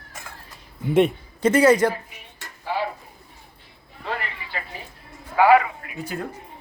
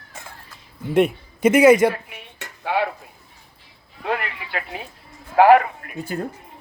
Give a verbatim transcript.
दे किती घ्यायच्यात? दहा रुपये. दोन इडली चटणी दहा रुपये. विचारू